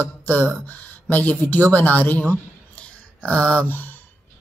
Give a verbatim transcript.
वक्त मैं ये वीडियो बना रही हूँ।